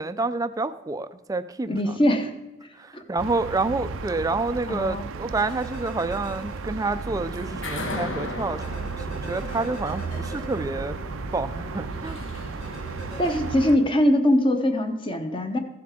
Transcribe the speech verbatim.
可能当时它比较火，在 Keep 上。李现。然后，然后对，然后那个我感觉他这个好像跟他做的就是什么拍合跳什么东西，我觉得他这好像不是特别爆。但是其实你看那个动作非常简单，但